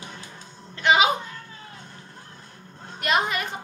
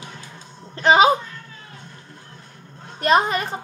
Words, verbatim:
Ja. Ja, helikopter.